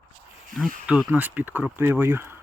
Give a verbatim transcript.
І тут у нас під кропивою